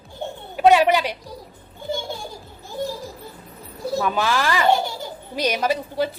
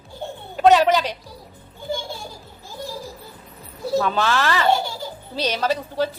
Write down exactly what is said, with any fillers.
পড়ে যাবে পড়ে যাবে। মামা তুমি এভাবে দুষ্টু করছো?